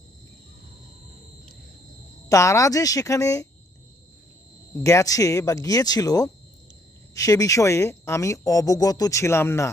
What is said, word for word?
তারা যে সেখানে গেছে বা গিয়েছিল সে বিষয়ে আমি অবগত ছিলাম না।